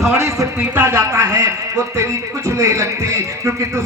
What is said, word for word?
थोड़ी से पीटा जाता है वो तेरी कुछ नहीं लगती, क्योंकि तू